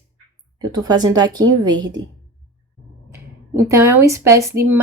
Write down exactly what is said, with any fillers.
que eu tô fazendo aqui em verde. Então, é uma espécie de